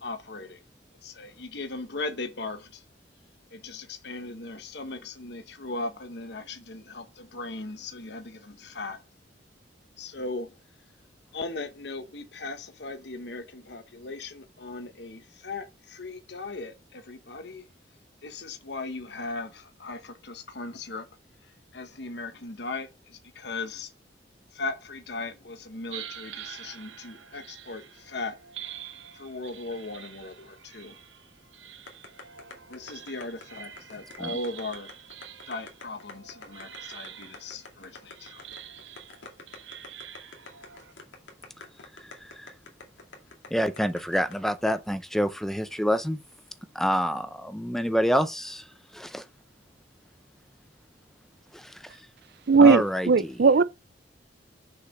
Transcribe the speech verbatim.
operating. Say you gave them bread, they barfed. It just expanded in their stomachs and they threw up, and it actually didn't help their brains, so you had to give them fat. So on that note, we pacified the American population on a fat-free diet, everybody. This is why you have high fructose corn syrup as the American diet, is because fat-free diet was a military decision to export fat for World War One and World War Two. This is the artifact that all of our diet problems of America's diabetes originates from. Yeah, I'd kind of forgotten about that. Thanks, Joe, for the history lesson. Um, anybody else? Wait, All righty. Wait, what would